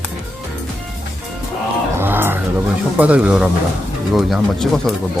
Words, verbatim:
아, 여러분 혓바닥이 열합니다. 이거 그냥 한번 찍어서 이거 먹